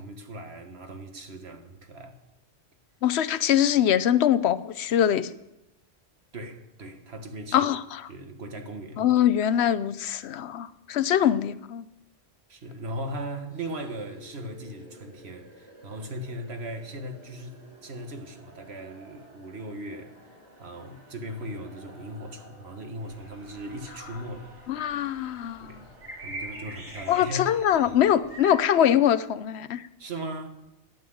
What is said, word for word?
会出来拿东西吃，这样很可爱。哦，所以它其实是野生动物保护区的类型。对对，它这边其实哦是国家公园。哦，原来如此啊，是这种地方。是，然后它另外一个适合季节是春天，然后春天大概现在就是现在这个时候，大概五六月，嗯，这边会有这种萤火虫，然后这萤火虫它们是一起出没的，哇对，它们就就很漂亮，而哇，且真的没有没有看过萤火虫哎。是吗？